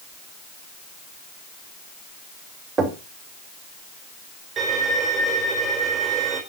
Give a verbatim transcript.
(no speech)